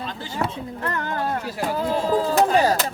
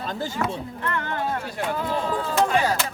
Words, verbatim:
안 드신 분. 아, 아,